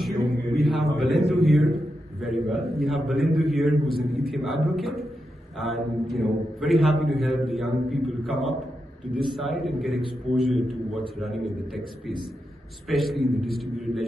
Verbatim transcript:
We have Belindu here, very well. We have Belindu here, who's an E T M advocate, and you know, very happy to help the young people come up to this side and get exposure to what's running in the tech space, especially in the distributed ledger.